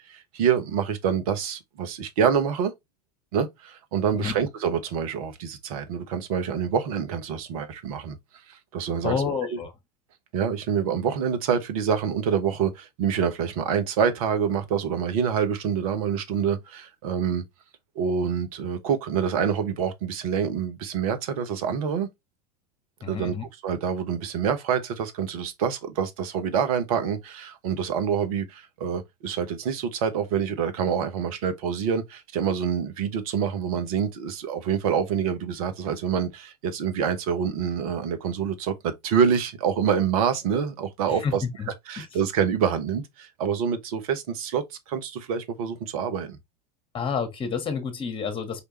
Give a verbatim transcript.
Hier mache ich dann das, was ich gerne mache, ne? Und dann Mhm. beschränkt es aber zum Beispiel auch auf diese Zeit, ne? Du kannst zum Beispiel an den Wochenenden kannst du das zum Beispiel machen, dass du dann sagst: „Okay, Oh. ja, ich nehme mir am Wochenende Zeit für die Sachen. Unter der Woche nehme ich mir dann vielleicht mal ein, zwei Tage, mache das oder mal hier 'ne halbe Stunde, da mal 'ne Stunde, ähm, und, äh, gucke, ne, das eine Hobby braucht 'n bisschen läng 'n bisschen mehr Zeit als das andere. Ne, dann Mhm. guckst du halt da, wo du 'n bisschen mehr Freizeit hast, kannst du das das das das Hobby da reinpacken und das andere Hobby, äh, ist halt jetzt nicht so zeitaufwendig oder da kann man auch einfach mal schnell pausieren. Ich denke mal, so 'n Video zu machen, wo man singt, ist auf jeden Fall aufwendiger, wie du gesagt hast, als wenn man jetzt irgendwie ein, zwei Runden, äh, an der Konsole zockt. Natürlich auch immer im Maß, ne? Auch da aufpassen, dass es keine Überhand nimmt. Aber so mit so festen Slots kannst du vielleicht mal versuchen zu arbeiten. Ah, okay, das ist eine gute Idee. Also, das